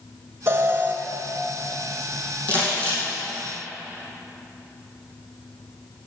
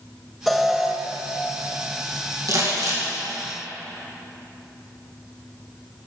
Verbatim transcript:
(no speech)